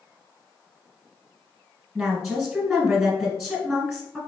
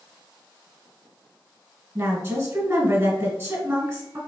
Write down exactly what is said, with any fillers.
Now just remember that the Chipmunks are